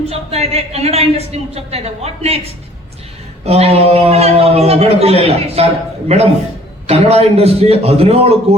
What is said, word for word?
ಮುಚ್ಚೋಗ್ತಾ ಇದೆ, ಕನ್ನಡ ಇಂಡಸ್ಟ್ರಿ ಮುಚ್ಚೋಗ್ತಾ ಇದೆ. What next? Madam ಇಲ್ಲ ಇಲ್ಲ ಮೇಡಮ್, ಕನ್ನಡ ಇಂಡಸ್ಟ್ರಿ ಹದಿನೇಳು ಕೋಟಿ